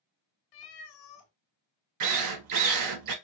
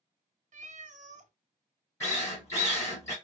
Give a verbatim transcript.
(no speech)